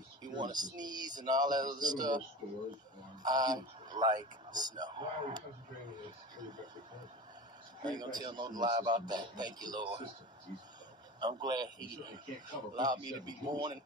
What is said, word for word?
you want to sneeze and all that other stuff. I like snow. I ain't gonna tell no lie about that. Thank you, Lord. I'm glad He allowed me to be born in